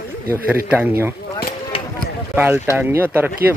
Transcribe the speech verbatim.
यो फेरि टाङ्ग्यो, पाल टाङ्ग्यो तर के